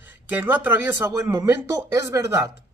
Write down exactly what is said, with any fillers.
Que no atraviesa buen momento es verdad.